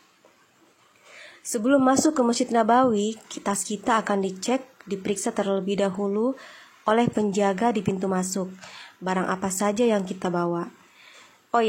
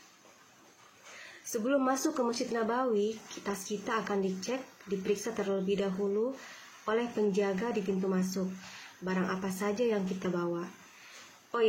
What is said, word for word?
Sebelum masuk ke Masjid Nabawi, tas kita akan dicek, diperiksa terlebih dahulu oleh penjaga di pintu masuk. Barang apa saja yang kita bawa. Oh